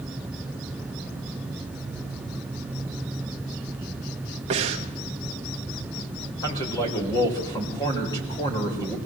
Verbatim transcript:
Hunted like a wolf from corner to corner of the